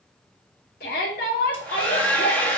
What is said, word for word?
ten dollars? Are you kidding?